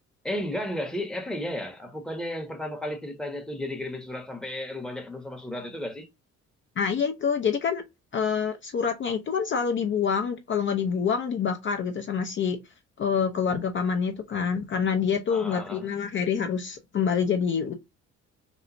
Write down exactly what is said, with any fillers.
Eh enggak enggak sih. Apa iya ya? Bukannya yang pertama kali ceritanya tuh jadi kirimin surat sampai rumahnya penuh sama surat itu gak sih? Nah, iya itu. Jadi kan eh, suratnya itu kan selalu dibuang, kalau nggak dibuang dibakar gitu sama si eh, keluarga pamannya itu kan. Karena dia tuh nggak terima Ah, lah Harry harus kembali jadi